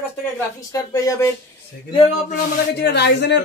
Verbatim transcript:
কাছ থেকে graphics card পেয়ে যাবেন। আপনারা আমাদের কাছে রাইজেনের